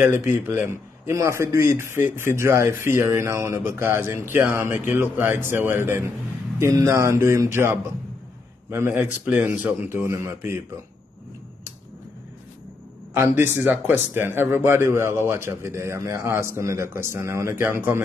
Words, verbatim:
tell the people them. Him have to do it for drive fear in you know, because him can't make it look like say well then him not do him job. Let me explain something to them, my people. And this is a question. Everybody will watch a video. I may ask another question. And you can comment.